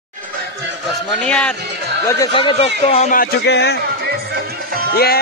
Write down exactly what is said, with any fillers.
बस मनी यार। लो जैसा कि दोस्तों हम आ चुके हैं, ये